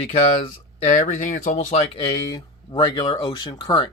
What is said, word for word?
because everything, it's almost like a regular ocean current.